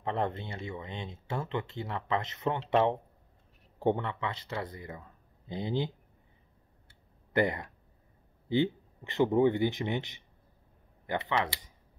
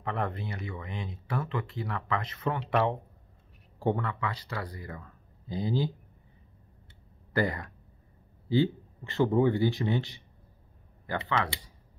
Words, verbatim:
palavrinha ali, ó, N, tanto aqui na parte frontal como na parte traseira, ó. N, terra. E o que sobrou, evidentemente, é a fase.